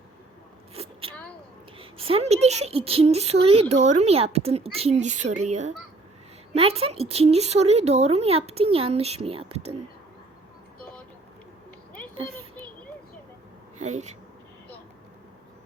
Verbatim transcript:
Sen bir de şu ikinci soruyu doğru mu yaptın? İkinci soruyu. Mert sen ikinci soruyu doğru mu yaptın, yanlış mı yaptın? Doğru. Ne sorusu, İngilizce mi? Hayır.